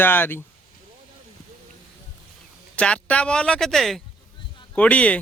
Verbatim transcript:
चारि चारटा बॉल केते कोड़िए